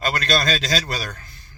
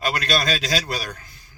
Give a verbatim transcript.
I would have gone head to head with her.